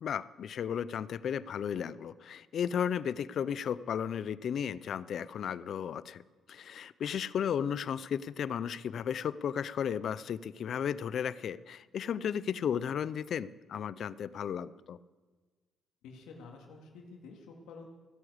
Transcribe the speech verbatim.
বাহ! বিষয়গুলো জানতে পেরে ভালোই লাগলো। এই ধরনের ব্যতিক্রমী শোক পালনের রীতি নিয়ে জানতে এখন আগ্রহ আছে। বিশেষ করে অন্য সংস্কৃতিতে মানুষ কিভাবে শোক প্রকাশ করে বা স্মৃতি কিভাবে ধরে রাখে, এসব যদি কিছু উদাহরণ দিতেন আমার জানতে ভালো লাগতো। বিশ্বের নানা সংস্কৃতিতে শোক পালন